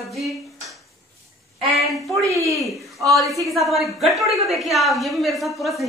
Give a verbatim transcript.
सब्जी एंड पूड़ी। और इसी के साथ हमारी गटोड़ी को देखिए आप, ये भी मेरे साथ पूरा सही